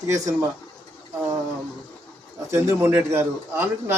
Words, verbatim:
cinema Chandramohan Reddy గారు already